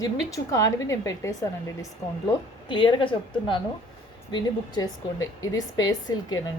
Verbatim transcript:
జిమ్మిచ్చు కానివి నేను పెట్టేశానండి డిస్కౌంట్లో. క్లియర్గా చెప్తున్నాను, విని బుక్ చేసుకోండి. ఇది స్పేస్ సిల్కేనండి.